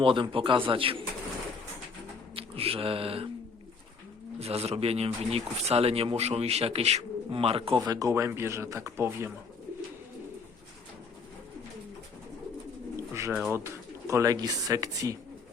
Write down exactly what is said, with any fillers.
młodym pokazać, że za zrobieniem wyniku wcale nie muszą iść jakieś markowe gołębie, że tak powiem. Że od kolegi z sekcji